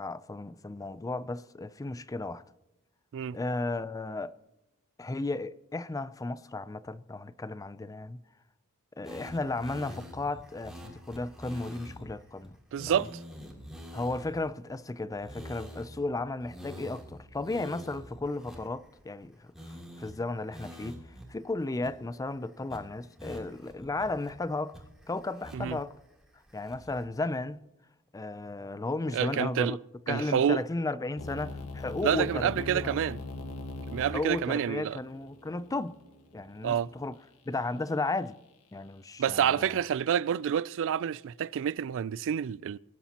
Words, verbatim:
آه، في في الموضوع، بس في مشكلة واحدة. امم آه، هي احنا في مصر عامة لو هنتكلم عندنا يعني، آه، احنا اللي عملنا فقاعة، آه، دي كليات قمة ودي مش كليات قمة. بالظبط. هو الفكرة ما بتتقاس كده، هي فكرة بتبقى سوق العمل محتاج ايه اكتر. طبيعي مثلا في كل فترات يعني، في الزمن اللي احنا فيه، في كليات مثلا بتطلع ناس آه، العالم محتاجها اكتر، كوكب محتاجها مهم. اكتر. يعني مثلا زمان، آه، اللي هو مش آه، زمان قوي كانت برضه، ال- بتتكلم من الحقوق. ثلاثين ل أربعين سنة، لا، حقوق ده كان من قبل كده وتربية. كمان. كان من قبل حقوق كده كمان يعني، وتربية لا. كانوا كانوا التوب، يعني الناس اه. بتخرج بتاع هندسة ده عادي، يعني مش بس على فكرة، آه، خلي بالك برضو دلوقتي سوق العمل مش محتاج كمية المهندسين